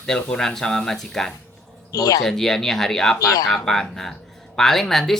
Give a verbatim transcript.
teleponan sama majikan. Mau iya. janjiannya hari apa, iya. kapan. Nah, paling nanti